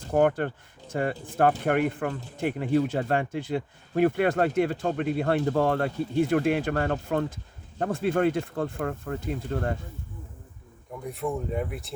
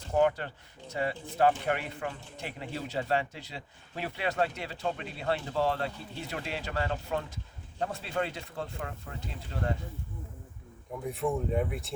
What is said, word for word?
quarter to stop Kerry from taking a huge advantage. Uh, when you have players like David Tubridy behind the ball, like he, he's your danger man up front, that must be very difficult for, for a team to do that. Don't be fooled, every team